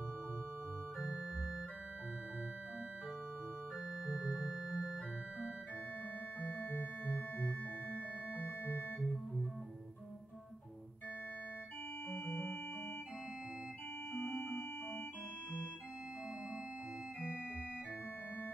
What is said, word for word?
(no speech)